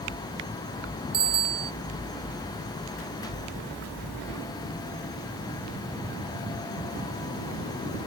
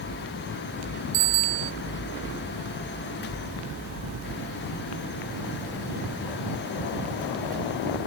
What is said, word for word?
(no speech)